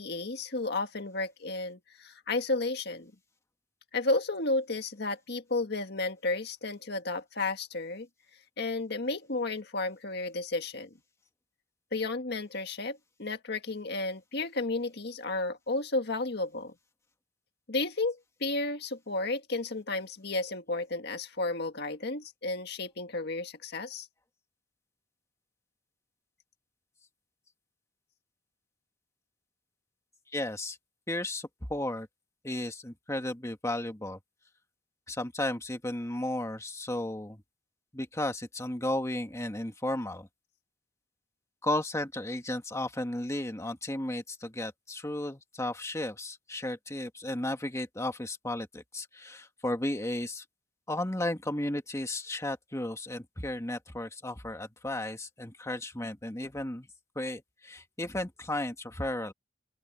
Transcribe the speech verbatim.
P As who often work in isolation. I've also noticed that people with mentors tend to adapt faster and make more informed career decisions. Beyond mentorship, networking and peer communities are also valuable. Do you think peer support can sometimes be as important as formal guidance in shaping career success? Yes, peer support is incredibly valuable, sometimes even more so because it's ongoing and informal. Call center agents often lean on teammates to get through tough shifts, share tips, and navigate office politics. For V As, online communities, chat groups, and peer networks offer advice, encouragement, and even create even client referral.